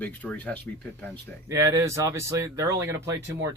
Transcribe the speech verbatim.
Big Stories has to be Pitt Penn State. Yeah, it is. Obviously, they're only going to play two more